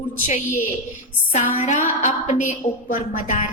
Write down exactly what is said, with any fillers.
चाहिए, सारा अपने ऊपर मदार